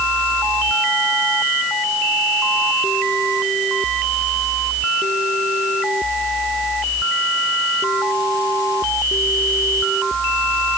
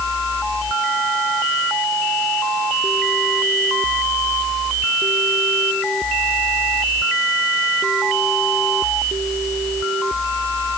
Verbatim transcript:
(no speech)